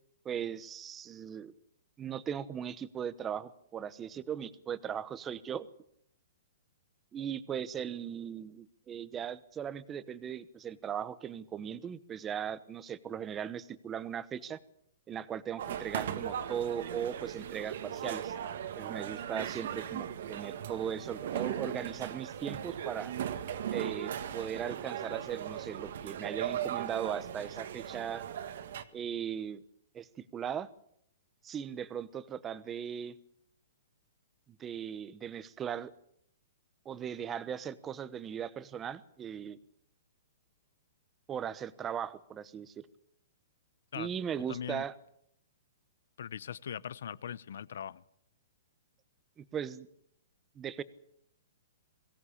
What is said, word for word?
pues no tengo como un equipo de trabajo, por así decirlo, mi equipo de trabajo soy yo y pues el, eh, ya solamente depende de pues, el trabajo que me encomienden y pues ya, no sé, por lo general me estipulan una fecha en la cual tengo que entregar como todo o pues entregas parciales. Pues me gusta siempre como tener todo eso, or- organizar mis tiempos para eh, poder alcanzar a hacer, no sé, lo que me hayan encomendado hasta esa fecha eh, estipulada, sin de pronto tratar de, de, de mezclar o de dejar de hacer cosas de mi vida personal eh, por hacer trabajo, por así decirlo. O sea, Y me tú también gusta, priorizas tu vida personal por encima del trabajo. pues, depende